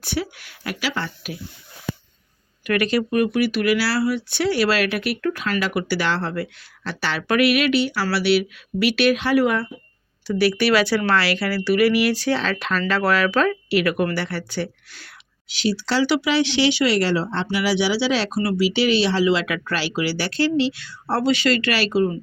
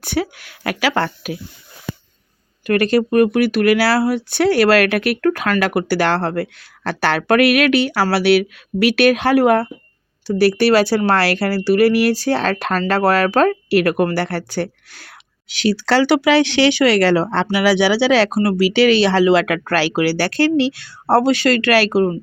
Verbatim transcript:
হচ্ছে একটা পাত্রে। তো এটাকে পুরোপুরি তুলে নেওয়া হচ্ছে। এবার এটাকে একটু ঠান্ডা করতে দেওয়া হবে, আর তারপরেই রেডি আমাদের বিটের হালুয়া। তো দেখতেই পাচ্ছেন মা এখানে তুলে নিয়েছে, আর ঠান্ডা করার পর এরকম দেখাচ্ছে। শীতকাল তো প্রায় শেষ হয়ে গেল, আপনারা যারা যারা এখনও বিটের এই হালুয়াটা ট্রাই করে দেখেননি অবশ্যই ট্রাই করুন।